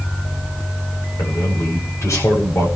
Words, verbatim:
And then we disheartened by